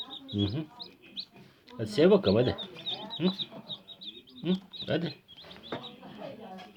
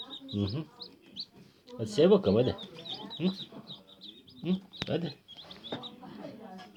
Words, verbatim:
Hı hı. Hadi sev bakalım hadi. Hı? Hı? Hadi.